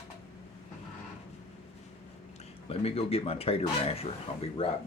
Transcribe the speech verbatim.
Let me go get my tater masher. I'll be right back.